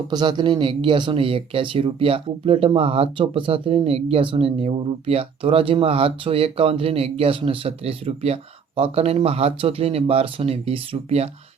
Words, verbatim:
પચાસથી લઈને અગિયારસો ને એક્યાસી રૂપિયા, ઉપલેટામાં સાતસો પચાસથી લઈને અગિયારસો ને નેવું રૂપિયા, ધોરાજીમાં સાતસો એકાવનથી લઈને અગિયારસો ને છત્રીસ રૂપિયા, વાંકાનેરમાં સાતસોથી લઈને બારસો ને વીસ રૂપિયા,